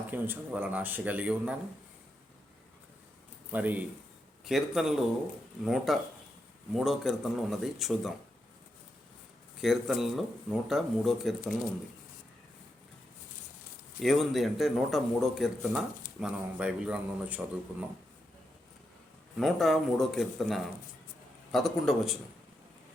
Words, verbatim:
వాక్యం చదవాలని ఆశ కలిగి ఉన్నాను. మరి కీర్తనలు నూట మూడో కీర్తనలు ఉన్నది చూద్దాం. కీర్తనలు నూట మూడో కీర్తనలు ఉంది. ఏముంది అంటే నూట మూడో కీర్తన మనం బైబిల్ గ్రంథంలో చదువుకున్నాం. నూట మూడో కీర్తన పదకొండవ వచనం.